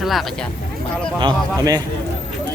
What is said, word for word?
ลากอาจารย์เอาเอาไหม